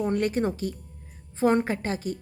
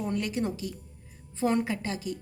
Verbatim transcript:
ഫോണിലേക്ക് നോക്കി. ഫോൺ കട്ടാക്കി.